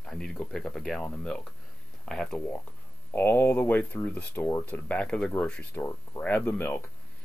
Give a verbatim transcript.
I need to go pick up a gallon of milk. I have to walk all the way through the store to the back of the grocery store, grab the milk,